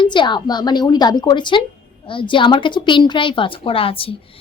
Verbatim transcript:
যে মানে উনি দাবি করেছেন যে আমার কাছে পেন ড্রাইভ করা আছে,